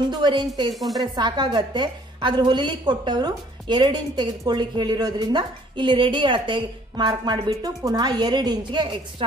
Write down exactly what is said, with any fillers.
ಒಂದೂವರೆ ಇಂಚ್ ತೆಗೆದುಕೊಂಡ್ರೆ ಸಾಕಾಗತ್ತೆ. ಆದ್ರೆ ಹೊಲಿಲಿಕ್ಕೆ ಕೊಟ್ಟವರು ಎರಡು ಇಂಚ್ ತೆಗೆದುಕೊಳ್ಳಿಕ್ಕೆ ಹೇಳಿರೋದ್ರಿಂದ ಇಲ್ಲಿ ರೆಡಿ ಅಳತೆ ಮಾರ್ಕ್ ಮಾಡಿಬಿಟ್ಟು ಪುನಃ ಎರಡು ಇಂಚ್ಗೆ ಎಕ್ಸ್ಟ್ರಾ